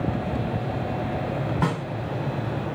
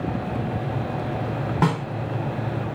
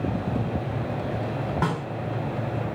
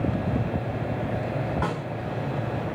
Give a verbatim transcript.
(no speech)